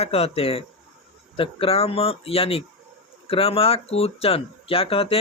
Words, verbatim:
कहते हैं? तो क्रम यानी क्रमाकुचन क्या कहते हैं?